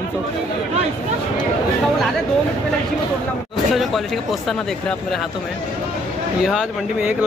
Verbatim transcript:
Quality का poster ना देख रहे हैं आप मेरे हाथों में। ये आज मंडी में एक